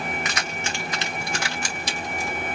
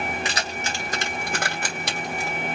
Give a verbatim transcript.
(no speech)